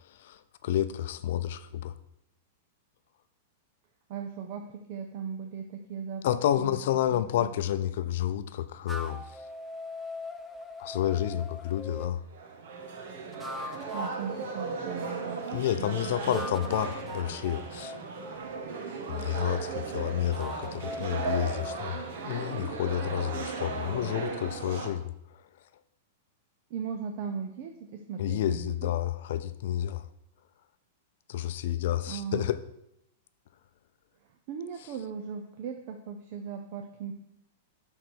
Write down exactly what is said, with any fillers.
в клетках смотришь, как бы. А что, в Африке там были такие запахи? А там в национальном парке же они как живут, как э, своей жизнью, как люди, да? А, нет, там не зоопарк, там парк большие. двадцать километров, которые к ним ездишь, ну, не ходят разве что. Ну, живут как свою жизнь. И можно там ездить и смотреть? Ездить, да, ходить нельзя. То, что съедят. А. Ну, меня тоже уже в клетках вообще зоопарки